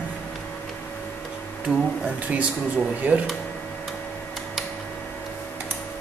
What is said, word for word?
two and three screws over here.